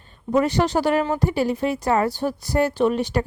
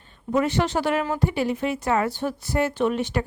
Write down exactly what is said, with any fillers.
বরিশাল সদরের মধ্যে delivery charge হচ্ছে চল্লিশ টাকা